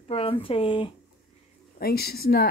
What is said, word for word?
Bronte, like she's not